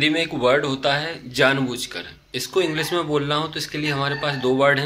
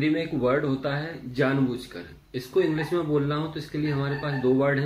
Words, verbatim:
हिंदी में एक वर्ड होता है जानबूझकर। इसको इंग्लिश में बोलना हो तो इसके लिए हमारे पास दो वर्ड हैं।